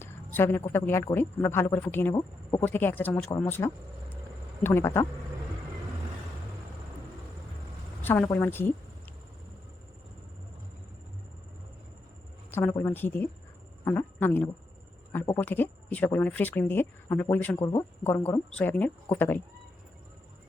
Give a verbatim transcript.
সয়াবিনের কোফতাগুলি অ্যাড করে আমরা ভালো করে ফুটিয়ে নেব। উপর থেকে এক চা চামচ গরম মশলা, ধনে পাতা, সামান্য পরিমাণ ঘি সামান্য পরিমাণ ঘি দিয়ে আমরা নামিয়ে নেব। আর ওপর থেকে কিছুটা পরিমাণে ফ্রেশ ক্রিম দিয়ে আমরা পরিবেশন করব গরম গরম সয়াবিনের কোফতা কারি।